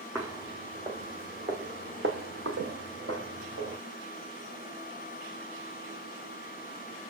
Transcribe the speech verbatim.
(no speech)